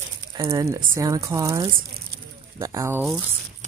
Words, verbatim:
And then Santa Claus, the elves,